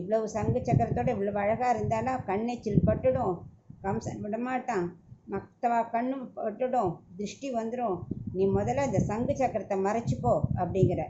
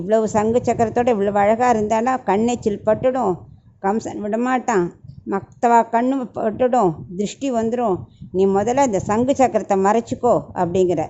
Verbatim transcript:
இவ்வளவு சங்கு சக்கரத்தோடு இவ்வளவு அழகாக இருந்தானா கண்ணெச்சில் பட்டுடும், கம்சன் விடமாட்டான், மக்தவா கண்ணு பட்டுடும், திருஷ்டி வந்துடும், நீ முதல்ல இந்த சங்கு சக்கரத்தை மறைச்சிக்கோ அப்படிங்கிற.